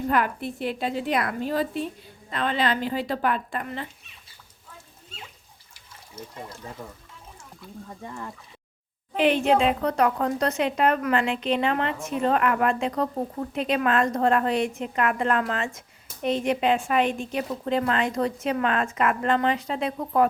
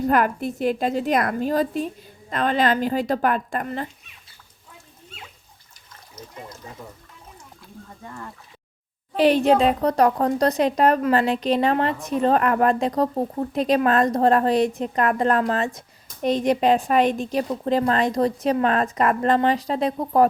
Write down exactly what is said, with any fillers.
ভাবতেছি এটা যদি আমি হতি তাহলে আমি হয়তো পারতাম না। এই যে দেখো তখন তো সেটা মানে কেনা মাছ ছিল, আবার দেখো পুকুর থেকে মাছ ধরা হয়েছে, কাতলা মাছ। এই যে পেশা এইদিকে পুকুরে মাছ ধরছে, মাছ কাতলা মাছটা দেখো কত